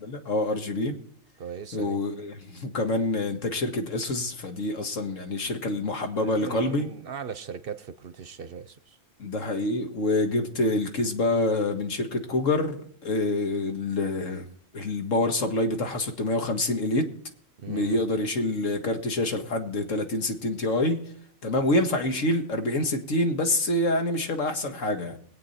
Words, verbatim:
اه ار جي بي. كويسة دي. وكمان انتاج شركة اسوس، فدي اصلا يعني الشركة المحببة لقلبي. من أعلى الشركات في كروت الشاشة أسوس. ده حقيقي. وجبت الكيس بقى من شركة كوجر، آه، ال- الباور سبلاي بتاعها ستمائة وخمسين اليت، مم. بيقدر يشيل كارت شاشة لحد ثلاثين ستين تي اي. تمام. وينفع يشيل اربعين ستين، بس يعني مش هيبقى احسن حاجة يعني.